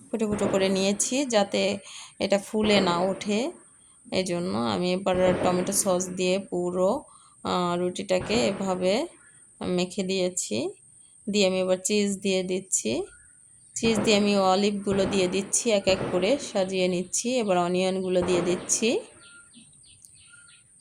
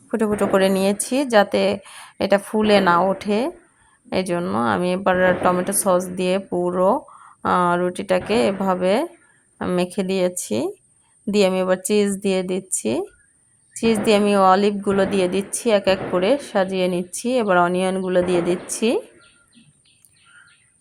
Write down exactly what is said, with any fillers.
ফুটো ফুটো করে নিয়েছি যাতে এটা ফুলে না ওঠে, এই জন্য আমি এবার টমেটো সস দিয়ে পুরো রুটিটাকে এভাবে মেখে দিয়েছি। দিয়ে আমি এবার চিজ দিয়ে দিচ্ছি। চিজ দিয়ে আমি অলিভগুলো দিয়ে দিচ্ছি, এক এক করে সাজিয়ে নিচ্ছি। এবার অনিয়নগুলো দিয়ে দিচ্ছি।